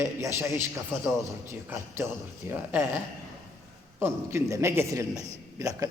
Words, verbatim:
Yaşayış kafada olur diyor, kalpte olur diyor. E, onun gündeme getirilmez. Bir dakika.